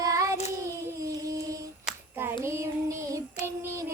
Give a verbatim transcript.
കളിയുണ്ണി പെണ്ണിന്